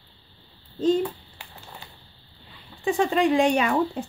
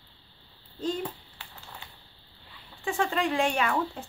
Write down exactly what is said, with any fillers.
Y este es otro layout.